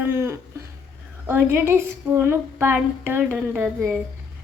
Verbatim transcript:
ഒരു ടീസ്പൂൺ ഉപ്പാണ് ഇട്ട് ഇടേണ്ടത്.